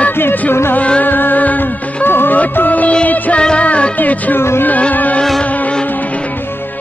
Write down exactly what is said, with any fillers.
কিছু না, ও তুমি ছাড়া কিছু না।